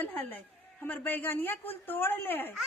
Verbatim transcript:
हमर बैगनिया कुल तोड़ ले है।